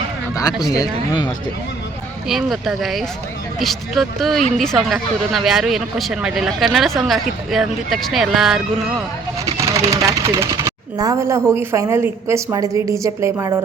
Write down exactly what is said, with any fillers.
ಅಷ್ಟೇ. ಏನು ಗೊತ್ತಾ ಗೈಸ್, ಇಷ್ಟೊತ್ತು ಹಿಂದಿ ಸಾಂಗ್ ಹಾಕಿದ್ರು, ನಾವು ಯಾರು ಏನೂ ಕ್ವಶನ್ ಮಾಡಲಿಲ್ಲ. ಕನ್ನಡ ಸಾಂಗ್ ಹಾಕಿ ಅಂದಿದ ತಕ್ಷಣ ಎಲ್ಲರಿಗೂ ನೋಡಿ ಹಿಂಗೆ ಆಗ್ತಿದೆ. ನಾವೆಲ್ಲ ಹೋಗಿ ಫೈನಲ್ ರಿಕ್ವೆಸ್ಟ್ ಮಾಡಿದ್ವಿ ಡಿ ಜೆ ಪ್ಲೇ ಮಾಡೋರು